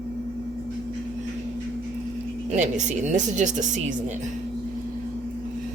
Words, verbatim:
Let me see. And this is just the seasoning.